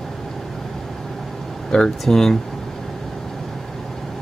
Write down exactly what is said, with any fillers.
thirteen